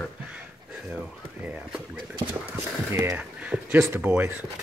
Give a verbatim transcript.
So, yeah, I put ribbons on them. Yeah, just the boys.